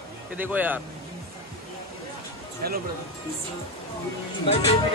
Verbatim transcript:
कि देखो यार। Hello brother.